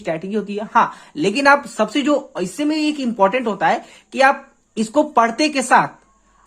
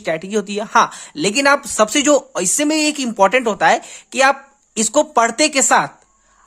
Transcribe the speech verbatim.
Strategy होती है। हाँ, लेकिन आप सबसे जो इससे में एक इंपॉर्टेंट होता है कि आप इसको पढ़ते के साथ